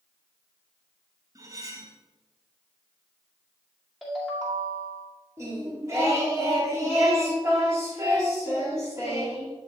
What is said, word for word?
They have the icebox Christmas Day.